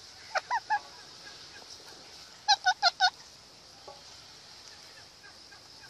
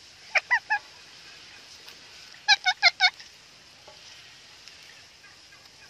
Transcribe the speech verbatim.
(no speech)